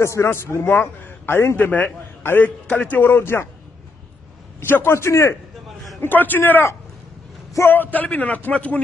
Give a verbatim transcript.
Espérance pour moi a une demain, a une qualité européenne. Je continue. On continuera. Faut talibi na kuma